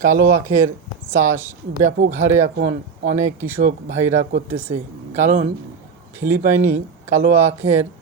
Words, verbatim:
কালো আখের চাষ ব্যাপক হারে এখন অনেক কৃষক ভাইরা করতেছে, কারণ ফিলিপাইনি কালো আখের